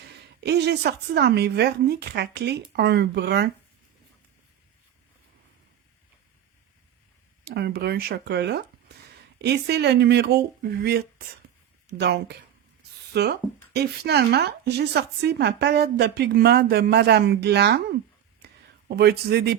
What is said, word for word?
Et j'ai sorti dans mes vernis craquelés un brun. Un brun chocolat. Et c'est le numéro huit. Donc, ça. Et finalement, j'ai sorti ma palette de pigments de Madame Glam. On va utiliser des